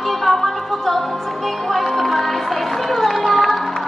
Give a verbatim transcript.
Have a wonderful dolphins and big wave. Goodbye. Say see you later.